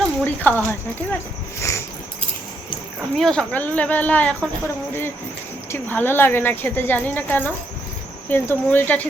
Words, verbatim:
মুড়ি খাওয়া হয় না, ঠিক আছে? আমিও সকালবেলা এখন করে মুড়ি ঠিক ভালো লাগে না খেতে, জানি না কেন, কিন্তু মুড়িটা ঠিক